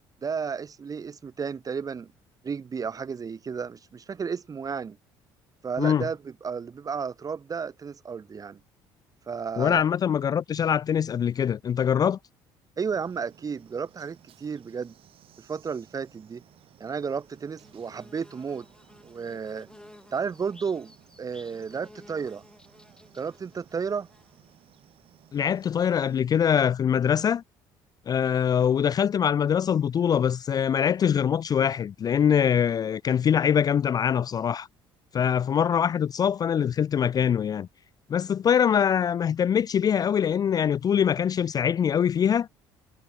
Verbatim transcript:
ده اسم ليه اسم تاني تقريبا، ريجبي او حاجه زي كده، مش مش فاكر اسمه يعني. فلا امم ده بيبقى اللي بيبقى على تراب ده تنس ارض يعني. ف وانا عامه ما جربتش العب تنس قبل كده، انت جربت؟ ايوه يا عم اكيد جربت حاجات كتير بجد الفتره اللي فاتت دي. يعني انا جربت تنس وحبيته موت. وانت عارف برضه آه، لعبت طايره. جربت انت الطايره؟ لعبت طايره قبل كده في المدرسه. آه ودخلت مع المدرسه البطوله، بس آه ما لعبتش غير ماتش واحد، لان آه كان في لعيبه جامده معانا بصراحه. ففي مره واحد اتصاب فانا اللي دخلت مكانه يعني. بس الطايره ما ما اهتمتش بيها قوي، لان يعني طولي ما كانش مساعدني قوي فيها.